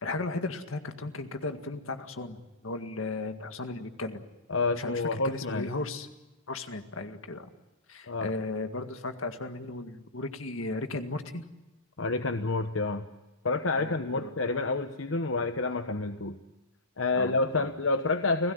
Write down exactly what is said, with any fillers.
الحاجة الوحيدة اللي شفتها كرتون كان كده الفيلم بتاع الحصان، اللي هو ال- الحصان اللي بيتكلم. اه مش مش اسمه فاكر كان هورس اسمه ايه، مان. هورس هورس مان، ايوه كده. اه آه برضه اتفرجت على شوية منه، وال- وريكي ريكي اند مورتي. ريك اند مورتي. اه اتفرجت على ريك اند مورتي تقريبا اول سيزون وبعد كده ما كملتوش. آه لو اه. لو اتفرجت على فيلم